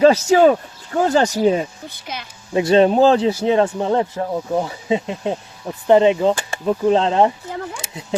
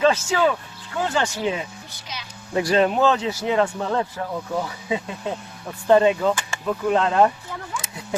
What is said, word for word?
Gościu, wkurzasz mnie. Puszkę. Także młodzież nieraz ma lepsze oko od starego w okularach. Ja mogę?